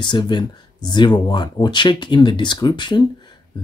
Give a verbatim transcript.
seven zero one, or check in the description.